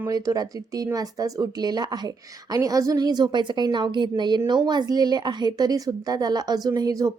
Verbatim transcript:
त्यामुळे तो रात्री तीन वाजताच उठलेला आहे आणि अजूनही झोपायचं काही नाव घेत नाही आहे. नऊ वाजलेले आहे तरीसुद्धा त्याला अजूनही झोप